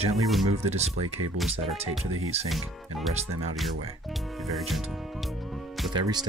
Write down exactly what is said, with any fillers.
Gently remove the display cables that are taped to the heatsink and rest them out of your way. Be very gentle. With every step